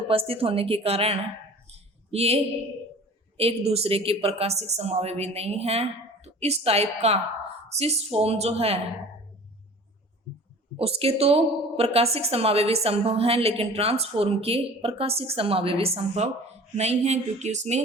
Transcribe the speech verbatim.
उपस्थित होने के कारण ये एक दूसरे के प्रकाशिक समावयवी नहीं हैं। तो इस टाइप का सिस फॉर्म जो है उसके तो प्रकाशिक समावयवी संभव हैं, लेकिन ट्रांसफॉर्म के प्रकाशिक समावयवी संभव नहीं है, क्योंकि उसमें